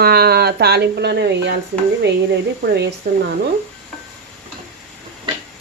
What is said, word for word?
తాలింపులోనే వేయాల్సింది, వేయలేదు, ఇప్పుడు వేస్తున్నాను.